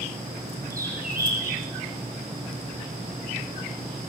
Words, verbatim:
(no speech)